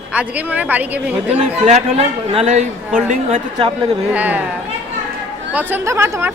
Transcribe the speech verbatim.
আজকেই মনে বাড়ি গিয়ে ভেঙে দেবে। ফ্ল্যাট হলো নালে ফোল্ডিং হয়তো চাপ লাগে ভেঙে যাবে। পছন্দ মা তোমার